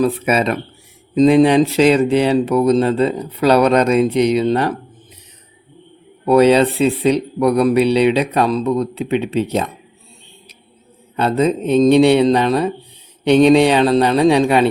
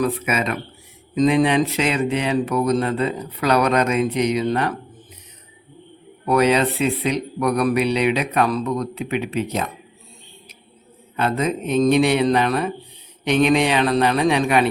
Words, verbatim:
നമസ്കാരം. ഇന്ന് ഞാൻ ഷെയർ ചെയ്യാൻ പോകുന്നത് ഫ്ലവർ അറേഞ്ച് ചെയ്യുന്ന ഓയാസിസിൽ ബൊഗൺവില്ലയുടെ കമ്പ് കുത്തി പിടിപ്പിക്കാം. അത് എങ്ങനെയെന്നാണ് എങ്ങനെയാണെന്നാണ് ഞാൻ കാണിക്കുന്നത്.